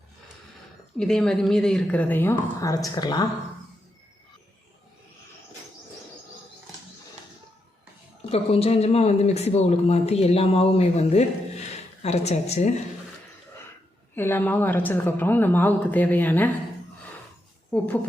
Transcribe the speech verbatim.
இதே மாதிரி மீதி இருக்கிறதையும் அரைச்சிக்கலாம். இப்போ கொஞ்சம் கொஞ்சமாக வந்து மிக்ஸி பவுலுக்கு மாற்றி எல்லா மாவுமே வந்து அரைச்சாச்சு. எல்லா மாவும் அரைச்சதுக்கப்புறம் இந்த மாவுக்கு தேவையான உப்பு